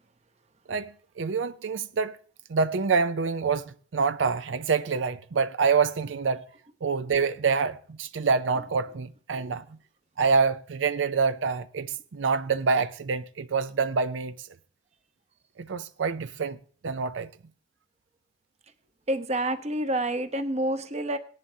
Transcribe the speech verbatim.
Like everyone thinks that the thing I am doing was not uh, exactly right, but I was thinking that oh they they had still had not caught me, and uh, I have pretended that uh, it's not done by accident. It was done by me itself. It was quite different than what I think. Exactly right. And mostly like